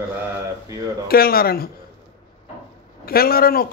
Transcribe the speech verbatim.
के एल नारायण के एल नारायण